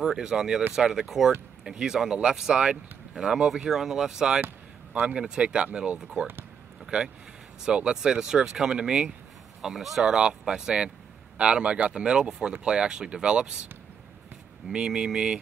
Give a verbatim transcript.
is on the other side of the court, and he's on the left side, and I'm over here on the left side, I'm going to take that middle of the court. Okay? So let's say the serve's coming to me. I'm going to start off by saying, Adam, I got the middle before the play actually develops. Me, me, me,